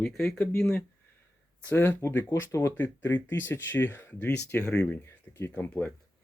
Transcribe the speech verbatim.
і кабіни. Це буде коштувати три тисячі двісті гривень такий комплект.